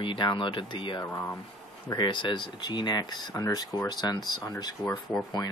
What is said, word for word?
you downloaded the uh, ROM. Right here it says G N E X underscore sense underscore four point oh.